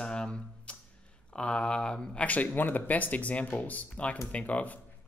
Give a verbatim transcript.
Um, um, actually, one of the best examples I can think of